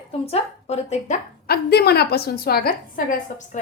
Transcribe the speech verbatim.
तुमचं परत एकदा अगदी मनापासून स्वागत सगळ्या सबस्क्राईब